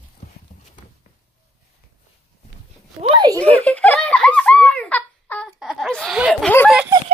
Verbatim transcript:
What? What? I swear. I swear. What?